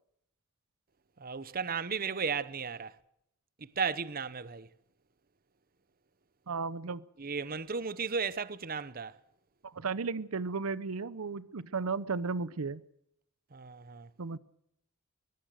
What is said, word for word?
आ, उसका नाम भी मेरे को याद नहीं आ रहा, इतना अजीब नाम है भाई। हाँ मतलब ये मंत्रुमुथि तो ऐसा कुछ नाम था। वो पता नहीं, लेकिन तेलुगु में भी है वो। उसका नाम चंद्रमुखी है। हाँ हाँ। तो